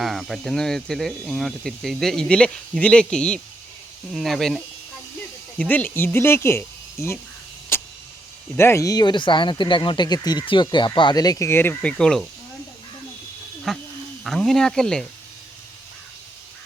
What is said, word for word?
ആ പറ്റുന്ന വിധത്തിൽ ഇങ്ങോട്ട് തിരിച്ച് ഇത് ഇതിലെ ഇതിലേക്ക് ഈ പിന്നെ ഇതിൽ ഇതിലേക്ക് ഈ ഇതാ ഈ ഒരു സാധനത്തിൻ്റെ അങ്ങോട്ടേക്ക് തിരിച്ചു വെക്കുക. അപ്പോൾ അതിലേക്ക് കയറി പൊയ്ക്കോളൂ. അങ്ങനെ ആക്കല്ലേ.